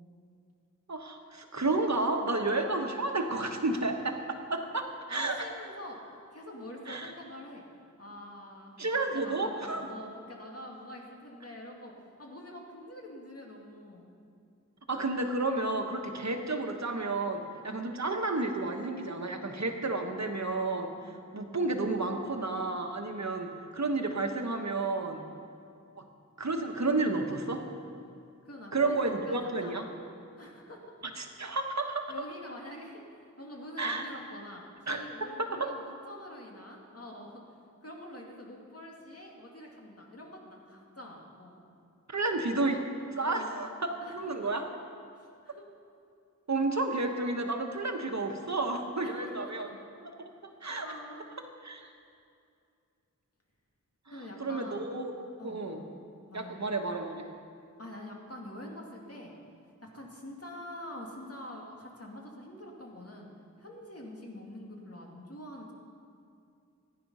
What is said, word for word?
아, 그런가? 나 여행 가서 쉬어야 될 것 같은데. 아니, 쉬면서 계속 머릿속에 생각을 해. 아, 밖에 쉬면서도? 나가면, 어, 밖에 나가면 뭐가 있을 텐데, 이러고, 아, 몸이 막 근질근질해, 너무. 아, 근데 그러면 그렇게 계획적으로 짜면 약간 좀 짜증나는 일도 많이 생기지 않아? 약간 계획대로 안 되면 못 본 게 너무 많거나 아니면 그런 일이 발생하면 막 그러진, 그런 일은 없었어? 그건 그런 아침에 거에는 바뀌어, 유망 진짜. 편이야? 아, 진짜? 여기가 만약에 뭔가 문을 안 열었거나, 길, 물, 물론 운전으로 인한, 어, 그런 걸로 인해서 못 볼 시에 어디를 간다. 이런 건 나 다 짜. 어. 플랜 B도 짜, 어. 짜놓는 거야? 엄청 계획적인데 나는 플랜 B가 없어. 여행 가면. 아. 그리고 그러면 너, 약간, 어, 어, 어. 약간 말해. 말해, 말해, 말해. 아니, 나 약간 여행 갔을 때, 약간 진짜, 진짜 같이 안 맞아서 힘들었던 거는 현지 음식 먹는 거 별로 안 좋아하는